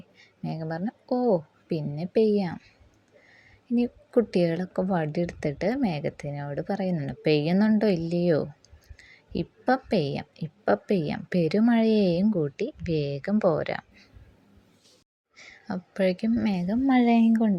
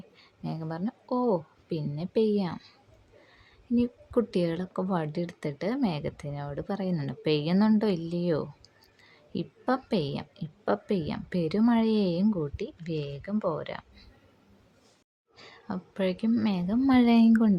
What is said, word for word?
മേഘം പറഞ്ഞു ഓ പിന്നെ പെയ്യാം. ഇനി കുട്ടികളൊക്കെ വടിയെടുത്തിട്ട് മേഘത്തിനോട് പറയുന്നുണ്ട് പെയ്യുന്നുണ്ടോ ഇല്ലയോ, ഇപ്പം പെയ്യാം ഇപ്പം പെയ്യാം, പെരുമഴയെയും കൂട്ടി വേഗം പോരാം. അപ്പോഴേക്കും മേഘം മഴയും കൊണ്ട്